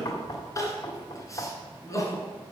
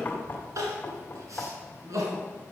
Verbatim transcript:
(no speech)